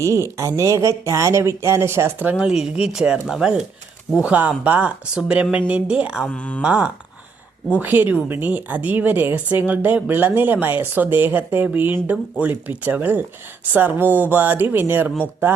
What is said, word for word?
ഈ അനേക ജ്ഞാനവിജ്ഞാന ശാസ്ത്രങ്ങൾ ഇഴുകിച്ചേർന്നവൾ ഗുഹാംബ, സുബ്രഹ്മണ്യൻ്റെ അമ്മ. ഗുഹ്യരൂപിണി, അതീവ രഹസ്യങ്ങളുടെ വിളനിലമായ സ്വദേഹത്തെ വീണ്ടും ഒളിപ്പിച്ചവൾ. സർവോപാധി വിനിർമുക്ത,